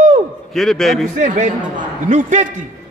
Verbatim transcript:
Get it, baby. one hundred percent, baby. The new fifty.